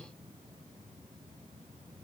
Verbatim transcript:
(no speech)